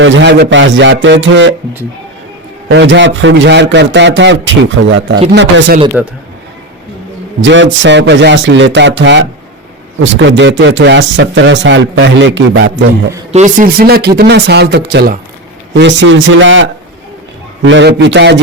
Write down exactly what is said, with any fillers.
ओझा के पास जाते थे, ओझा फूक झाड़ करता था, ठीक हो जाता। कितना पैसा लेता था? जो सौ पचास लेता था उसको देते थे। आज सत्रह साल पहले की बातें हैं। तो ये सिलसिला कितना साल तक चला? ये सिलसिला मेरे पिताजी